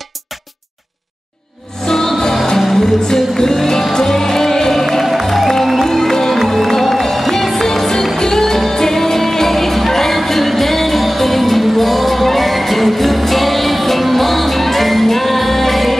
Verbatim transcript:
It's a good day for moving along. Yes, it's a good day after anything you want. A good day for morning tonight.